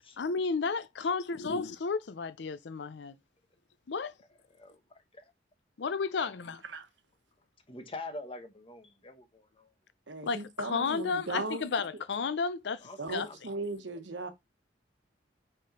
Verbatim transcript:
I mean, that conjures all sorts of ideas in my head. What? Oh my God. What are we talking about? We tied up like a balloon. That's what's going on. Like a condom? I think about a condom? That's disgusting. Don't change your job.